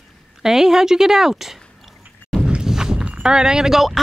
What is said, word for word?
Hey, how'd you get out? All right, I'm gonna go